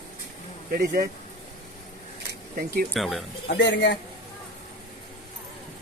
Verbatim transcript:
Ready sir, thank you. அப்படியே இருங்க.